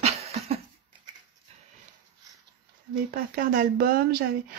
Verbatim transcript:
Je n'avais pas faire d'album, j'avais...